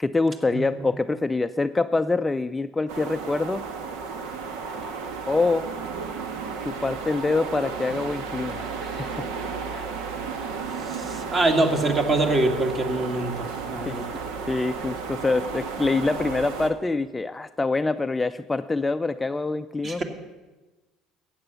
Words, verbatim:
¿qué te gustaría o qué preferirías? ¿Ser capaz de revivir cualquier recuerdo o chuparte el dedo para que haga buen clima? Ay, no, pues ser capaz de revivir cualquier momento. Sí, justo, o sea, leí la primera parte y dije, ah, está buena, pero ya chuparte el dedo para que haga buen clima.